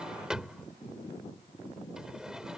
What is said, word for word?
(no speech)